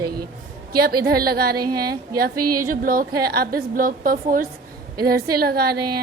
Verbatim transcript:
चाहिए कि आप इधर लगा रहे हैं या फिर ये जो ब्लॉक है आप इस ब्लॉक पर फोर्स इधर से लगा रहे हैं।